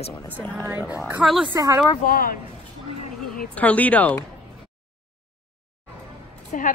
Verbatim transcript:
doesn't want to say hi. hi to the vlog. Carlos, say hi to our vlog. He hates Carlito. It. Say hi.